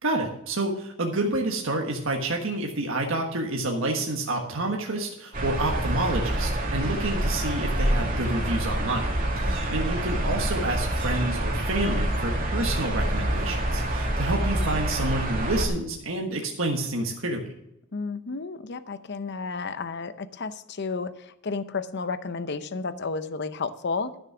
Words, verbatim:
Got it. So, a good way to start is by checking if the eye doctor is a licensed optometrist or ophthalmologist and looking to see if they have good reviews online. And you can also ask friends or family for personal recommendations to help you find someone who listens and explains things clearly. Hmm. Yep, I can uh, uh, attest to getting personal recommendations. That's always really helpful.